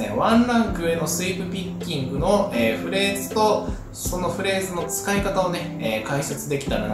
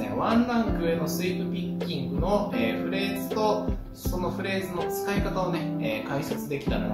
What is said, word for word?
ワンランク上のスイープピッキングの、えー、フレーズとそのフレーズの使い方をね、えー、解説できたらな